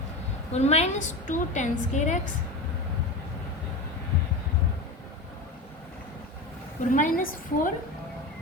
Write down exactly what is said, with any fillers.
one minus two tan square x, one minus four